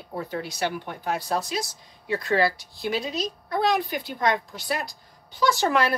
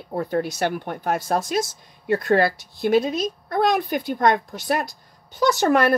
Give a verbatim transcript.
or thirty-seven point five Celsius. Your correct humidity, around fifty-five percent, plus or minus